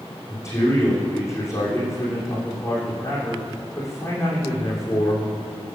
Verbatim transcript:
Material creatures are infinite on the part of matter, but finite and therefore